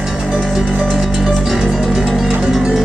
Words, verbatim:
(no speech)